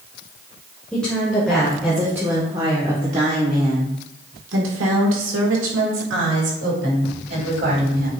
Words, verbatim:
He turned about as if to inquire of the dying man, and found Sir Richmond's eyes open and regarding him.